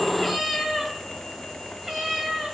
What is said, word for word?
(no speech)